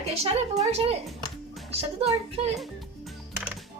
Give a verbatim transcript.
Okay, shut it, Valora, shut it. Shut the door, shut it.